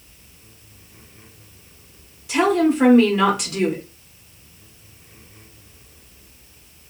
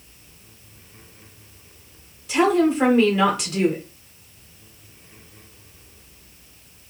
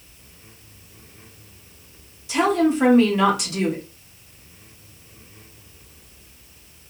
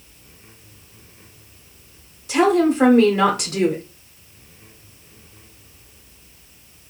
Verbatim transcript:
Tell him from me not to do it.